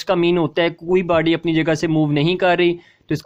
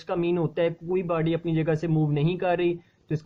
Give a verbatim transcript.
इसका मीन होता है कोई बॉडी अपनी जगह से मूव नहीं कर रही, तो